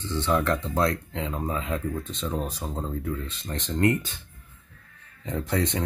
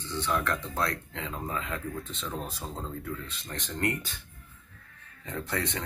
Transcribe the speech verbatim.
This is how I got the bike, and I'm not happy with the settle, so I'm going to redo this nice and neat and replace any